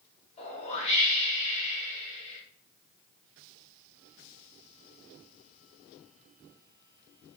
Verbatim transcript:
(no speech)